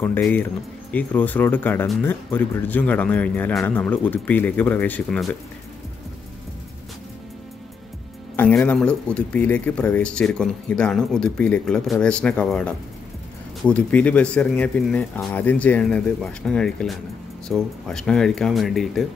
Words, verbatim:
കൊണ്ടേയിരുന്നു. ഈ cross road കടന്ന് ഒരു ബ്രിഡ്ജും കടന്നു കഴിഞ്ഞാലാണ് നമ്മൾ ഉതുപ്പിയിലേക്ക് പ്രവേശിക്കുന്നത്. അങ്ങനെ നമ്മൾ ഉതുപ്പിയിലേക്ക് പ്രവേശിച്ചിരിക്കുന്നു. ഇതാണ് ഉതുപ്പിയിലേക്കുള്ള പ്രവേശന കവാടം. ഉതുപ്പിയിൽ ബസ് ഇറങ്ങിയാൽ പിന്നെ ആദ്യം ചെയ്യേണ്ടത് ഭക്ഷണം കഴിക്കലാണ്. സോ ഭക്ഷണം കഴിക്കാൻ വേണ്ടിയിട്ട്